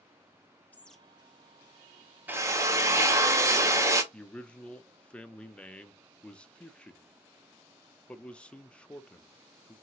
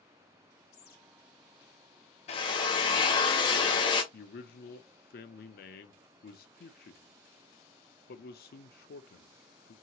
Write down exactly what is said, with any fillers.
The original family name was Firchi, but was soon shortened to